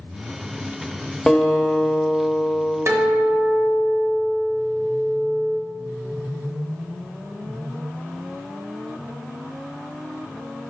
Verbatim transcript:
(no speech)